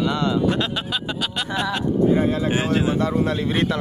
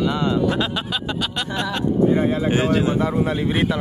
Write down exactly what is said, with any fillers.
Nada. Mira, ya le acabo de mandar una librita.